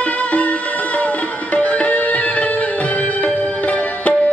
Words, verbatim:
(no speech)